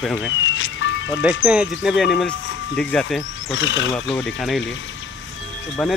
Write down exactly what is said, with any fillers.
पे हुए और देखते हैं जितने भी एनिमल्स दिख जाते हैं कोशिश करूँगा आप लोगों को दिखाने के लिए, तो बने